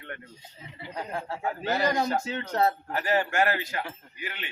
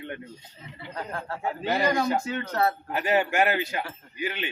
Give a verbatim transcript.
ಅದೇ ಬೇರೆ ವಿಷಯ ಇರ್ಲಿ.